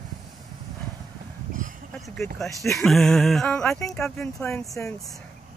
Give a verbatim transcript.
That's a good question. um, I think I've been playing since